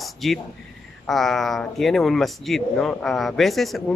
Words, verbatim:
masjid, uh, tiene un masjid, ¿no? A veces un